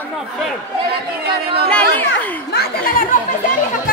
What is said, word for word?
¡Mátale la ropa seria!